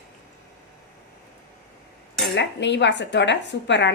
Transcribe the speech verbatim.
நல்ல நெய் வாசத்தோட சூப்பரான